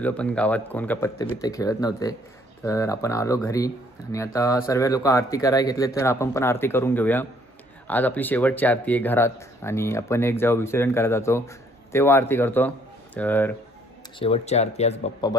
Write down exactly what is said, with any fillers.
पण गावात कोण का पत्ते बित्ते खेळत नव्हते, तर आपण आलो घरी आणि आता सर्व लोक आरती करायला घेतले, तर आपण पण आरती करून घेऊया। आज आपली शेवटची आरती आहे घरात आणि आपण एक जेव्हा विसर्जन करायला जातो तेव्हा आरती करतो, तर शेवटची आरती आज बाप्पा